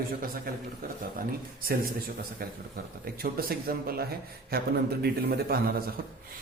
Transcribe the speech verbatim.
Ratio कसा calculate करतात आणि सेल्स रेशो कसा कॅल्क्युलेट करतात. एक छोटंसं एक्झाम्पल आहे, हे आपण नंतर डिटेलमध्ये पाहणारच आहोत.